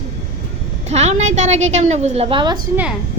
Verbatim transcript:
খাও নাই তার আগে কেমনে বুঝলা বাবা শুনে?